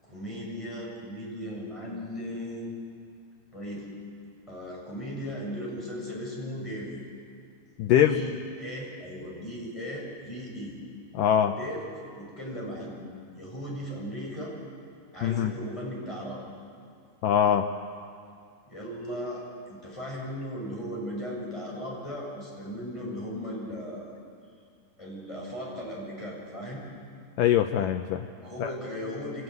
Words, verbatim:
كوميديا كوميديا يا معلم. طيب آه كوميديا عندنا مسلسل اسمه ديف. ديف ايه ايوه دي اي في اي. اه. ديف بيتكلم عن يهودي في امريكا عايز مهم. يكون مغني بتاع راب. اه. يلا انت فاهم انه اللي هو المجال بتاع الراب ده مصدر منه اللي هم ال- الافارقه الامريكان، فاهم؟ ايوه فاهم فاهم. هو كيهودي